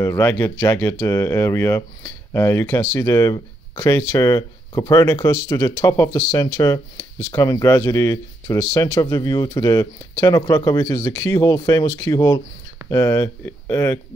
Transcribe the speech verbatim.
ragged, jagged uh, area. Uh, you can see the crater Copernicus to the top of the center is coming gradually to the center of the view. To the ten o'clock of it is the keyhole, famous keyhole. Uh, uh,